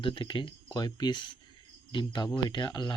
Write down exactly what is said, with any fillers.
থেকে কয় পিস ডিম পাবো এটা আল্লাহ